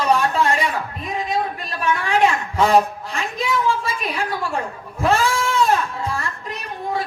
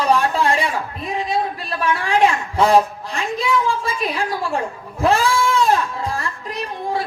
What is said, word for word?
ಆಟ ಆಡ್ಯಾನ ವೀರದೇವ್ರ ಬಿಲ್ಲ ಬಾಣ ಆಡ್ಯಾನ ಹಂಗೆ ಒಬ್ಬಾಕಿ ಹೆಣ್ಣು ಮಗಳು ರಾತ್ರಿ ಮೂರು